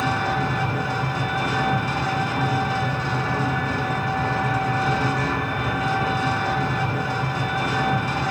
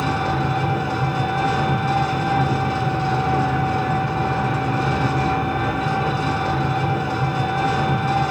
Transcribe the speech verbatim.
(no speech)